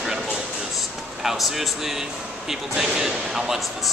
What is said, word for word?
Incredible just how seriously people take it, how much the